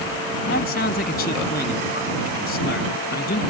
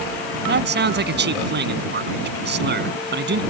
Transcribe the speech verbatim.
That sounds like a cheap plan, Slur, but I do